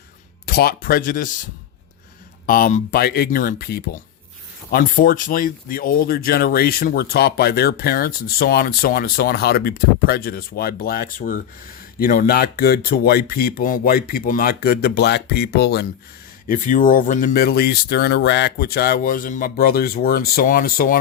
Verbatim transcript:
taught prejudice um, by ignorant people. Unfortunately, the older generation were taught by their parents and so on and so on and so on how to be prejudiced, why blacks were, you know, not good to white people and white people not good to black people. And if you were over in the Middle East or in Iraq, which I was and my brothers were, and so on and so on,